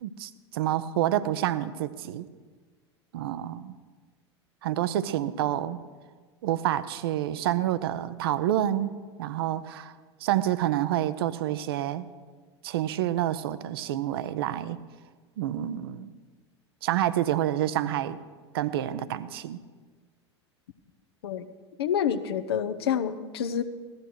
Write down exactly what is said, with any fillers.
怎么活得不像你自己，嗯，很多事情都无法去深入的讨论，然后甚至可能会做出一些情绪勒索的行为来，嗯，伤害自己或者是伤害跟别人的感情。对，哎，那你觉得这样就是